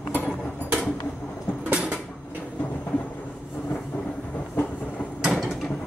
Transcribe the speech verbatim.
(no speech)